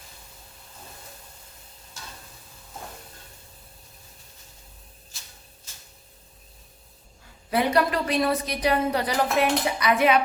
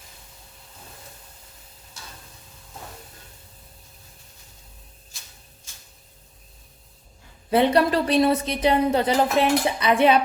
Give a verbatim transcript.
Welcome to પીનુસ kitchen. તો ચલો friends, આજે આપણે